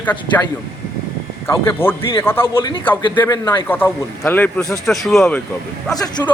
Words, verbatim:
কাছে যাইও, কাউকে ভোট দিন এ কথাও বলিনি, কাউকে দেবেন না এ কথাও বলিনি। তাহলে এই প্রসেসটা শুরু হবে কবে? প্রসেস শুরু